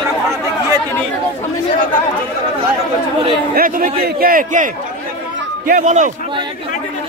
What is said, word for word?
ঘোরাতে গিয়ে তিনি তুমি কি কে কে কে বলো